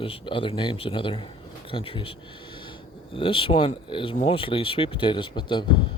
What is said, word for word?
There's other names in other countries. This one is mostly sweet potatoes, but the